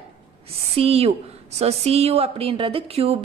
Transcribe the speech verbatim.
C U. So C U அப்படின்றது cube